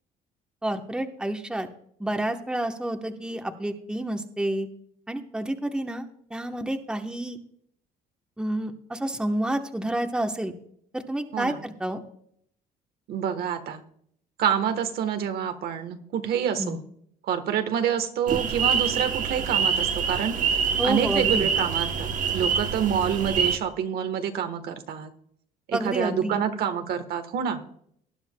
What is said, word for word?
Corporate आयुष्यात बऱ्याच वेळा असं होतं, की आपली एक टीम असते आणि कधी-कधी ना त्यामध्ये काही अं, असा संवाद सुधारायचा असेल, तर तुम्ही हो काय ना. करता हो? बघा आता, कामात असतो ना जेव्हा आपण, कुठेही असो, हं. कॉर्पोरेटमध्ये असतो किंवा दुसऱ्या कुठल्याही कामात असतो. कारण हो, हो. अनेक अगदी. वेगवेगळे कामं असतात. लोकं तर मॉलमध्ये, शॉपिंग मॉलमध्ये कामं करतात. अगदी, एखाद्या अगदी. दुकानात कामं करतात. हो ना.